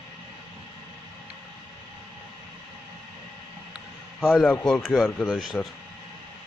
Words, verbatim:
Hala korkuyor arkadaşlar.